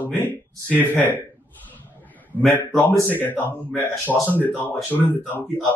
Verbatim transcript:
में सेफ है। मैं प्रॉमिस से कहता हूं, मैं आश्वासन देता हूं, एश्योरेंस देता हूं कि आप